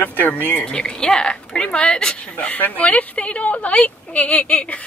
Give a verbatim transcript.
If they're mean. Yeah, pretty much. What if they don't like me?